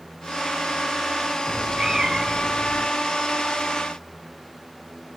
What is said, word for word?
(no speech)